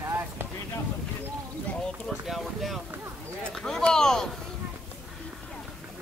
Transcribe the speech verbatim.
All three. We're down, we're down. Three balls.